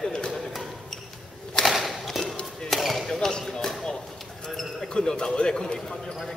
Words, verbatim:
中到时哦哦，爱困两昼，我咧困袂困。